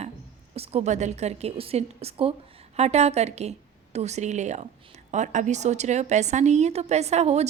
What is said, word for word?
उसको बदल करके उससे उसको हटा करके दूसरी ले आओ। और अभी सोच रहे हो पैसा नहीं है तो पैसा हो